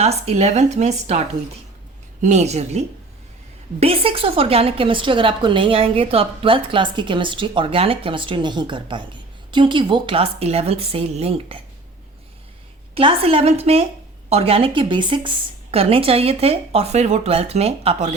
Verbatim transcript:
Class eleventh में start हुई थी majorly. Basics of organic chemistry अगर आपको नहीं आएंगे तो आप ट्वेल्थ क्लास की केमिस्ट्री ऑर्गेनिक केमिस्ट्री नहीं कर पाएंगे, क्योंकि वो क्लास इलेवेंथ से लिंक्ड है। क्लास इलेवेंथ में ऑर्गेनिक के बेसिक्स करने चाहिए थे और फिर वो ट्वेल्थ में आप